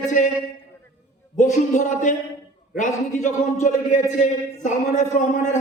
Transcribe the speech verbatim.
বসুন্ধরাতে রাজনীতি যখন চলে গিয়েছে সালমান এফ রহমানের